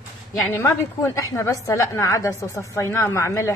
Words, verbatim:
يعني ما بيكون احنا بس سلقنا عدس وصفيناه مع ملح